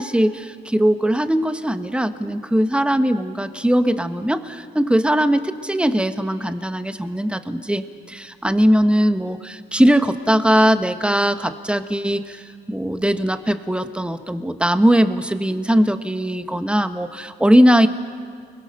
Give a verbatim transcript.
씩 기록을 하는 것이 아니라 그냥 그 사람이 뭔가 기억에 남으면 그냥 그 사람의 특징에 대해서만 간단하게 적는다든지, 아니면은 뭐 길을 걷다가 내가 갑자기 뭐 내 눈앞에 보였던 어떤 뭐 나무의 모습이 인상적이거나 뭐 어린아이